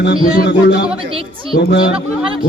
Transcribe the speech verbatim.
দেখছি